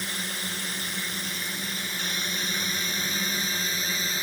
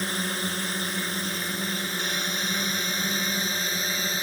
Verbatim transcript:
(no speech)